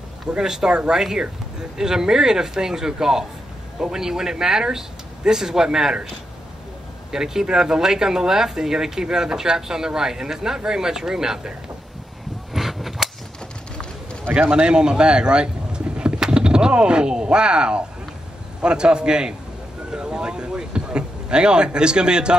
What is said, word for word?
We're going to start right here. There's a myriad of things with golf, but when you when it matters, this is what matters. You got to keep it out of the lake on the left, and you got to keep it out of the traps on the right, and there's not very much room out there. I got my name on my bag, right? Oh, wow. What a tough game. You like that? Hang on, it's going to be a tough